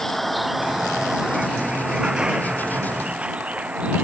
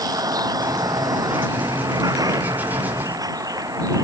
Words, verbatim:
(no speech)